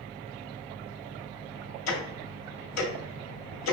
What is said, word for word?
(no speech)